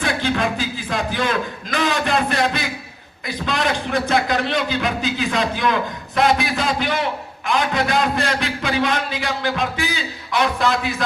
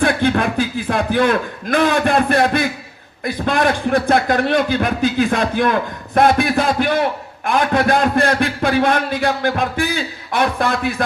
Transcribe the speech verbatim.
की भर्ती की साथियों, नौ हजार से अधिक स्मारक सुरक्षा कर्मियों की भर्ती की साथियों, साथ ही साथियों आठ हजार से अधिक परिवहन निगम में भर्ती और साथ ही